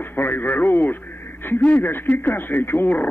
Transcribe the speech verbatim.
Fray Reluz, si vieras qué clase de churro.